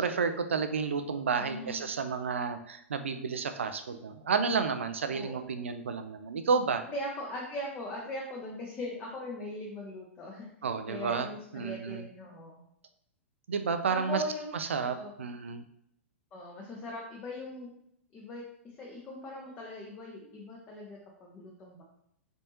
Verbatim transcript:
prefer ko talaga yung lutong bahay kaysa sa mga nabibili sa fast food 'no. Ano lang naman, sariling Oo. opinyon ko lang naman. Ikaw ba? Hindi ako agree ako, agree ako dun kasi ako rin mahilig magluto. Oh, 'di ba? Kaya yung spaghetti Mm. rin, oo. 'Di ba parang Ako mas yung masarap? oo, Mm. oo, mas masarap iba yung iba isa ikumpara mo talaga iba yu iba talaga kapag lutong bahay.